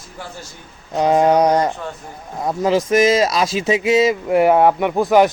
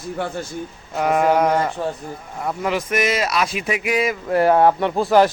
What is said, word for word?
আপনার হচ্ছে আশি থেকে আপনার পঁচাশি